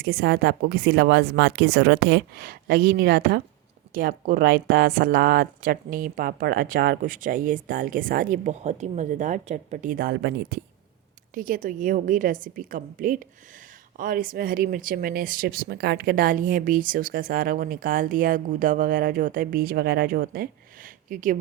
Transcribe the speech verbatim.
इसके साथ आपको किसी लवाजमात की ज़रूरत है, लग ही नहीं रहा था कि आपको रायता, सलाद, चटनी, पापड़, अचार कुछ चाहिए इस दाल के साथ। ये बहुत ही मज़ेदार चटपटी दाल बनी थी। ठीक है, तो ये हो गई रेसिपी कंप्लीट। और इसमें हरी मिर्चें मैंने स्ट्रिप्स में काट कर डाली हैं, बीज से उसका सारा वो निकाल दिया, गूदा वगैरह जो होता है, बीज वगैरह जो होते हैं, क्योंकि